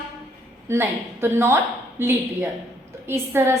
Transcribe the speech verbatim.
नहीं, तो not leap year. तो इस तरह